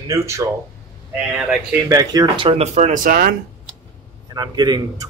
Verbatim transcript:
neutral, and I came back here to turn the furnace on, and I'm getting